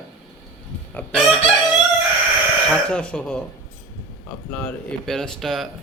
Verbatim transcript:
আপনার খাঁচা সহ আপনার এই প্যারেন্টসটা